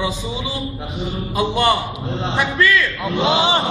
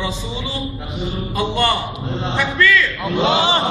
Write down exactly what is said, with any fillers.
رسول الله تكبير الله